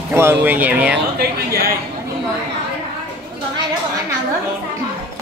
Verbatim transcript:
Cảm ơn Nguyên nhiều nha. Còn ai nữa, còn anh nào nữa?